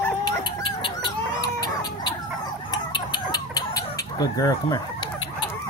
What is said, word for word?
Good girl, come here.